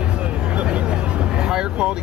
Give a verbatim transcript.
Higher quality